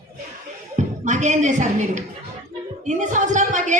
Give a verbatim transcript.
మాకేం చేశారు మీరు? ఇన్ని సంవత్సరాలు మాకే